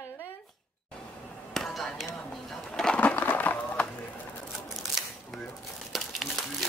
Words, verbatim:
나도 안녕합니다. 아, 네. 왜요?